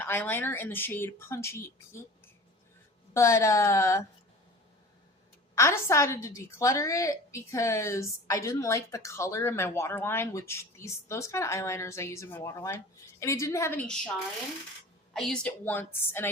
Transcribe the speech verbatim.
eyeliner in the shade Punchy Pink. But, uh, I decided to declutter it because I didn't like the color in my waterline, which these, those kind of eyeliners I use in my waterline, and it didn't have any shine. I used it once, and I